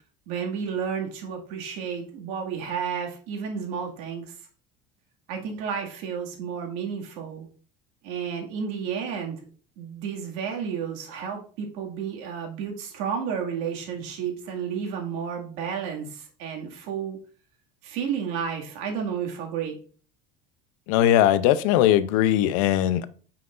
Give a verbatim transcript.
when we learn to appreciate what we have, even small things, I think life feels more meaningful. And in the end, these values help people be uh, build stronger relationships and live a more balanced and full feeling life. I don't know if you agree. No, yeah, I definitely agree. And